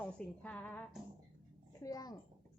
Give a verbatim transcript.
ส่งสินค้าเครื่อง